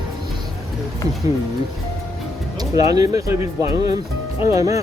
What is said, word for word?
ร้านนี้ไม่เคยผิดหวังเลยอร่อยมาก